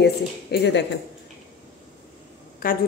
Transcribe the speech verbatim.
এই যে দেখেন কাজু